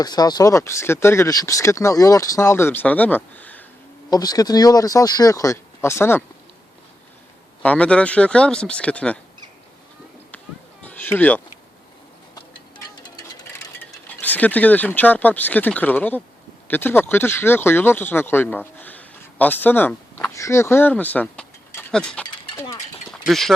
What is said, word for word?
Bak sağa sola bak, bisikletler geliyor. Şu bisikletini yol ortasına al dedim sana değil mi? O bisikletini yol ortasına al, şuraya koy. Aslanım. Ahmet Eren, şuraya koyar mısın bisikletini? Şuraya al. Bisikleti gelir şimdi çarpar, bisikletin kırılır oğlum. Getir bak, getir şuraya koy, yol ortasına koyma. Aslanım, şuraya koyar mısın? Hadi. Büşra.